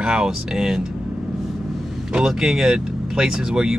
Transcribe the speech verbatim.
house, and we're looking at places where you